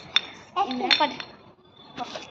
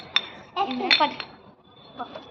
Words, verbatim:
Imran, pode.